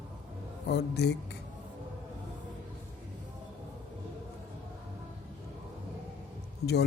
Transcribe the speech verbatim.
অর্ধেক জল